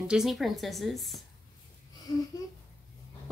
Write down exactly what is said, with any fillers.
Disney princesses.